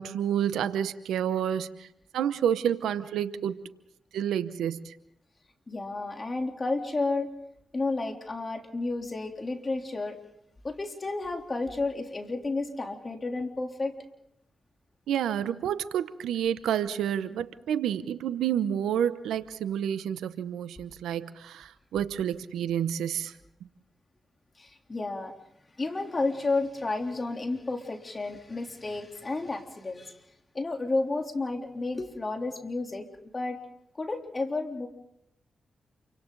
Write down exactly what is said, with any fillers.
rules, others chaos, some social conflict would still exist. Yeah, and culture, you know, like art, music, literature, would we still have culture if everything is calculated and perfect? Yeah, robots could create culture, but maybe it would be more like simulations of emotions, like virtual experiences. Yeah, human culture thrives on imperfection, mistakes, and accidents. You know, robots might make flawless music, but could it ever